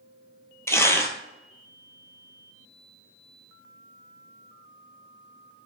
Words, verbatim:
(no speech)